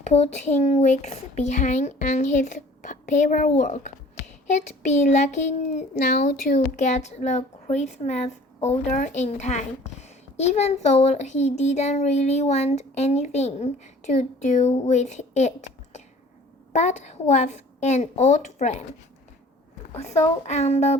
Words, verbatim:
putting weeks behind on his paperwork. He'd be lucky now to get the Christmas order in time, even though he didn't really want anything to do with it, but was an old friend. So on the